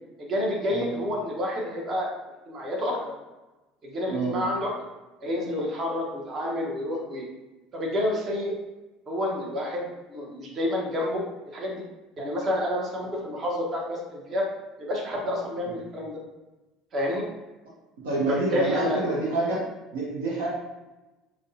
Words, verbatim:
الجانب الجيد هو ان الواحد هيبقى اجتماعياته اكتر، الجانب الاجتماعي عنده اكتر، هينزل ويتحرك ويتعامل ويروح ويجي. طب الجانب السيء هو ان الواحد مش دايما جنبه الحاجات دي. يعني مثلا انا مثلا ممكن في المحافظه بتاعتي مثلا فيها ما يبقاش في حد اصلا بيعمل الكلام ده، فاهمني؟ طيب ما دي فبالتالي يعني انا الفكره دي حاجه، دي, دي حاجه